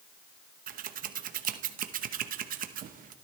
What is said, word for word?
(no speech)